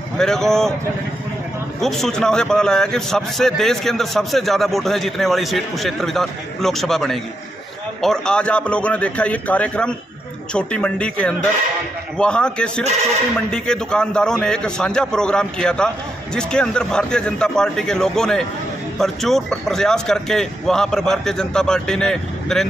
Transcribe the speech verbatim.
मेरे को गुप्त सूचनाओं से पता लगा कि सबसे देश के अंदर सबसे ज़्यादा वोटों से जीतने वाली सीट कुरुक्षेत्र विधान लोकसभा बनेगी। और आज आप लोगों ने देखा ये कार्यक्रम छोटी मंडी के अंदर, वहाँ के सिर्फ छोटी मंडी के दुकानदारों ने एक साझा प्रोग्राम किया था, जिसके अंदर भारतीय जनता पार्टी के लोगों ने भरपूर प्रयास करके वहाँ पर भारतीय जनता पार्टी ने नरेंद्र